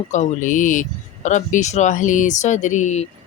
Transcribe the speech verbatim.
قولي رب اشرح لي صدري